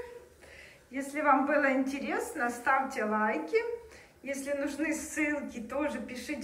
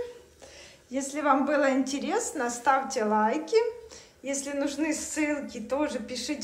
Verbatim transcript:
Если вам было интересно, ставьте лайки. Если нужны ссылки, тоже пишите.